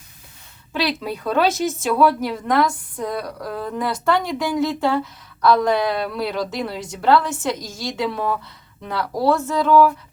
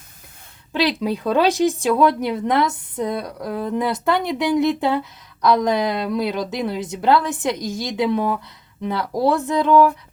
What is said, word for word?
Привіт, мої хороші! Сьогодні в нас не останній день літа, але ми родиною зібралися і їдемо на озеро